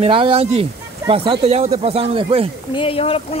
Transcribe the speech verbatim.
Mira, Angie, ¿pasaste ya o te pasaron después? Mire, yo solo pongo